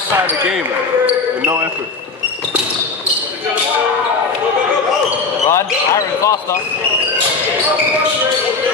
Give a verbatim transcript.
Side of the game and no effort. Run, Aaron, faster.